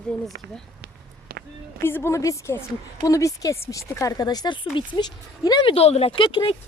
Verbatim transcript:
Gördüğünüz gibi. Biz bunu biz kesmiş. Bunu biz kesmiştik arkadaşlar. Su bitmiş. Yine mi dolduracak? Götürek.